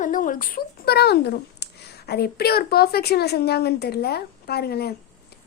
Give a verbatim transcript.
வந்து உங்களுக்கு சூப்பராக வந்துடும். அது எப்படி ஒரு பர்ஃபெக்ஷனில் செஞ்சாங்கன்னு தெரில, பாருங்களேன்.